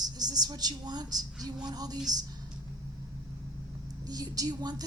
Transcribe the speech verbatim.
Is this what you want? Do you want all these... You, do you want this?